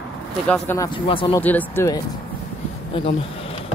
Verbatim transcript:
Okay guys, we're gonna have to run, so no, let's do it. Hang on.